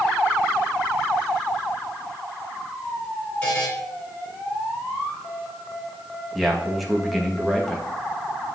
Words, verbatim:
The apples were beginning to ripen.